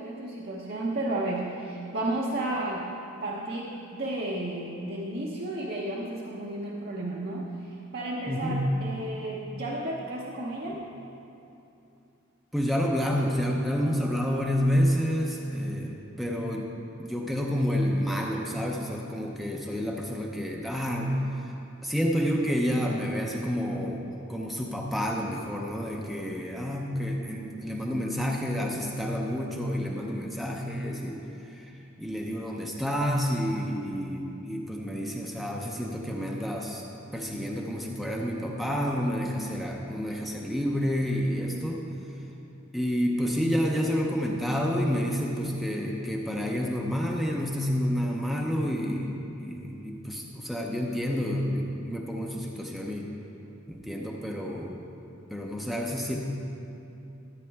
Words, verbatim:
tu situación, pero a ver, vamos a partir de, del inicio y de ahí vamos descomponiendo el problema, ¿no? Para empezar, Ujú. eh, ¿ya lo platicaste con ella? Pues ya lo hablamos, ya, ya lo hemos hablado varias veces, eh, pero yo quedo como el malo, ¿sabes? O sea, como que soy la persona que, ah, siento yo que ella me ve así como, como su papá a lo mejor, ¿no? De que, ah, que eh, le mando mensajes, a veces tarda mucho y le mando mensajes y, y le digo dónde estás y, y, y pues me dice, o sea, a veces siento que me andas persiguiendo como si fueras mi papá, no me dejas ser, no me dejas ser libre y esto. Y pues sí, ya, ya se lo he comentado y me dice pues que, que para ella es normal, ella no está haciendo nada malo y, y- y, pues, o sea, yo entiendo, yo me pongo en su situación y entiendo, pero, pero no sé, a veces sí,